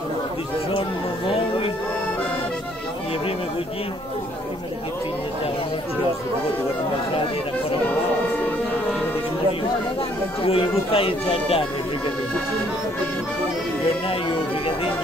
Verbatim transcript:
il giorno noi, le prime cugine, prima di che figli davano, era ancora prima di che morivo. Io i bucai già dati, il gennaio,